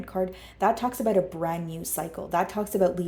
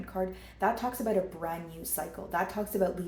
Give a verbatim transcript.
card, that talks about a brand new cycle. That talks about